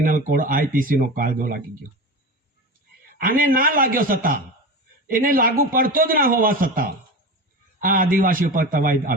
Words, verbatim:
Panel code IPC નો કાયદો લાગી ગયો. આને ના લાગ્યો છતાં, એને લાગુ પડતો જ ના હોવા છતાં આ આદિવાસીઓ પર તવાઈ